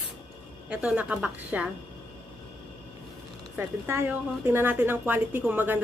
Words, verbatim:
Ito, nakabox siya. Excited tayo. Tingnan natin ang quality kung maganda